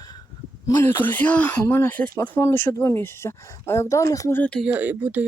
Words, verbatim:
Малі друзі, у мене цей смартфон лише два місяці. А як далі служити буде,